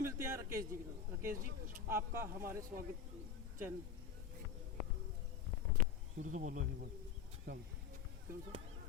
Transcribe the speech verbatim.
मिलते हैं राकेश जी के साथ। राकेश जी, आपका हमारे स्वागत चैनल शुरू से बोलो ही बोल चलो